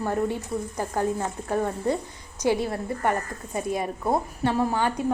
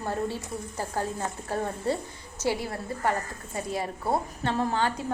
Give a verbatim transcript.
மறுபடியும் புது தக்காளி நாற்றுக்கள் வந்து செடி வந்து பழத்துக்கு சரியாக இருக்கும். நம்ம மாற்றி